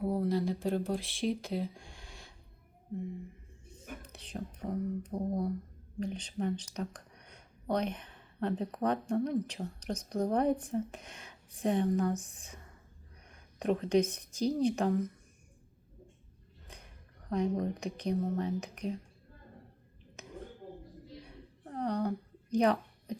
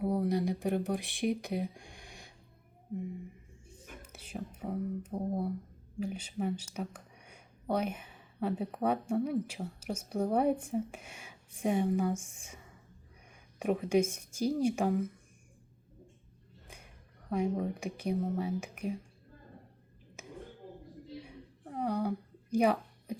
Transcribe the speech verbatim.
Головне не переборщити, щоб було більш-менш так, ой, адекватно. Ну нічого, розпливається. Це в нас трохи десь в тіні там. Хай будуть такі моментики. Я